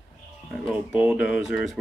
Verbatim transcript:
My little bulldozers.